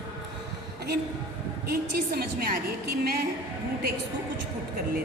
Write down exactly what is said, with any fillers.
again एक चीज़ समझ में आ रही है कि मैं रूट एक्स को कुछ पुट कर लेती